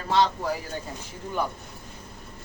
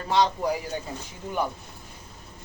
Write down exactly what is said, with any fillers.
মালপোয়া, এই যে দেখেন সিঁদুর লাল।